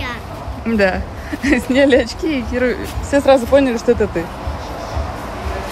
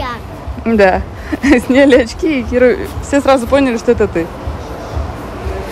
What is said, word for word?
Да. Сняли очки, и Кира... все сразу поняли, что это ты.